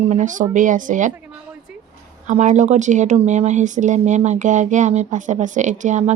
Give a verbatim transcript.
মানে চবেই আছে ইয়াত। আমাৰ লগত যিহেতু মেম আহিছিলে, মেম আগে আগে আমি পাছে পাছে, এতিয়া আমাক